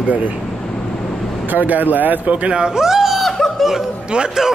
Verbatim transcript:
Better. Car got his ass poking out. What, what the